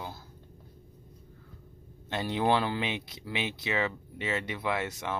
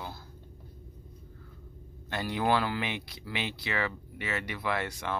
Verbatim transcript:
and you want to make make your your device um